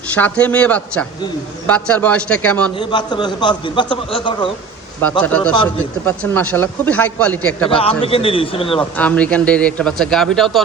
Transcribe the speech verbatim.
সাথে মেয়ে বাচ্চা। বাচ্চার বয়সটা কেমন? এই বাচ্চার বয়স পাঁচ দিন। বাচ্চা দরকার বাচ্চাটা দর্শক দেখতে পাচ্ছেন মাশাআল্লাহ খুবই হাই কোয়ালিটি একটা বাচ্চা, আমেরিকান ডেরি সিমেন্টের বাচ্চা, আমেরিকান ডেরি একটা বাচ্চা। গাভীটাও তো